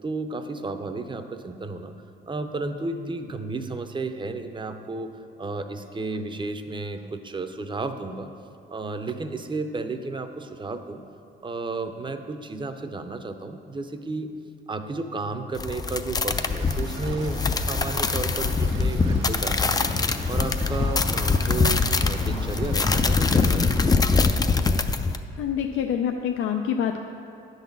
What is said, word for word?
तो काफ़ी स्वाभाविक है आपका चिंतन होना। अ, परंतु इतनी गंभीर समस्या ये है नहीं, मैं आपको अ, इसके विशेष में कुछ सुझाव दूँगा। अ, लेकिन इससे पहले कि मैं आपको सुझाव दूँ, अ, मैं कुछ चीज़ें आपसे जानना चाहता हूँ। जैसे कि आपके जो काम करने का जो वक़्त है, तो उसमें सामान्य तौर पर कितने घंटे जाते हैं? और आपका अ, जो अ, दिनचर्या रहता है, वो कैसा रहता है? हाँ, देखिए, अगर मैं अपने काम की बात